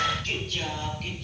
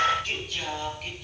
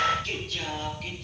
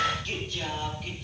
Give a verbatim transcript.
Good job, good